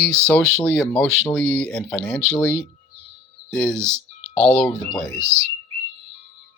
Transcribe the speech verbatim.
socially, emotionally, and financially is all over the place.